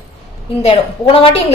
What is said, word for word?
இந்த இடம் போன வாட்டி